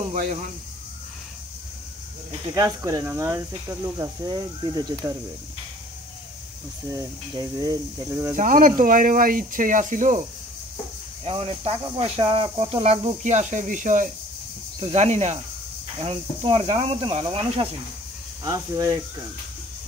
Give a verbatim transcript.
ভাই এখন একটা কাজ করেন, আমার একটা লোক আছে বিদেশ যেতে পারবেন, যাইবেন তো ভাই রে ভাই, ইচ্ছে আসিল। এখন টাকা পয়সা কত লাগবো কি আসে বিষয় তো জানি না। এখন তোমার জানার মধ্যে ভালো মানুষ আছে? আছে ভাই একটা।